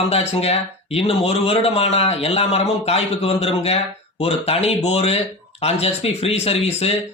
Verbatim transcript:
வந்தாச்சுங்க. இன்னும் ஒரு வருடம் ஆனா எல்லா மரமும் காய்ப்புக்கு வந்துருங்க. ஒரு தனி போரு, அஞ்சு ஹெச்பி ஃப்ரீ சர்வீஸ்,